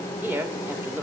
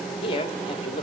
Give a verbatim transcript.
Yeah.